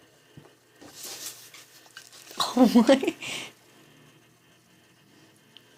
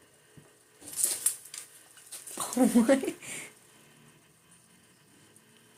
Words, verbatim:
Oh my.